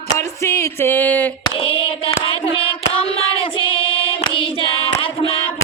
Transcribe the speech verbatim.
ફરસી છે, એક હાથમાં કમળ છે, બીજા હાથમાં